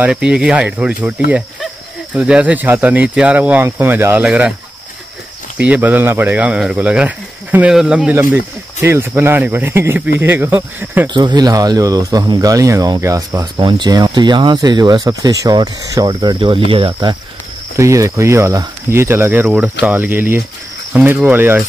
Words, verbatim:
हमारे पी की हाइट थोड़ी छोटी है तो जैसे छाता नीचे आ रहा है वो आंखों में ज्यादा लग रहा है। पीए बदलना पड़ेगा हमें, मेरे को लग रहा है मेरे तो लंबी लंबी हील्स बनानी पड़ेगी पीए को। तो फिलहाल जो दोस्तों हम गाड़ियाँ गांव के आसपास पहुंचे हैं। तो यहाँ से जो है सबसे शॉर्ट शॉर्टकट जो लिया जाता है, तो ये देखो ये वाला ये चला गया रोड ताल के लिए। हमीरपुर वाले